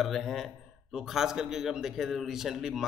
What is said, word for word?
कर रहे हैं। तो खास करके अगर हम देखें तो रिसेंटली